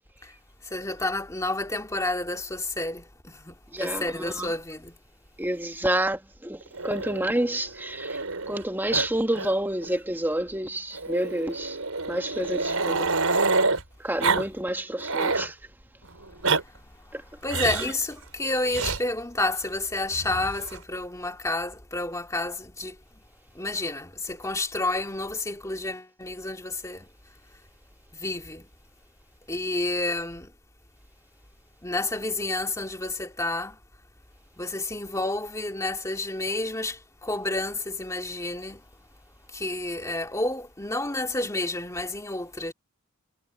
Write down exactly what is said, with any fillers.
Você já tá na nova temporada da sua série. Da Já. série da sua vida. Exato. Quanto mais, quanto mais fundo vão os episódios, meu Deus, mais coisas ficam muito mais profundas. Pois é, isso que eu ia te perguntar, se você achava, assim, por alguma casa, por alguma casa de... Imagina, você constrói um novo círculo de amigos onde você vive. E nessa vizinhança onde você tá, você se envolve nessas mesmas cobranças, imagine, que, é, ou não nessas mesmas, mas em outras.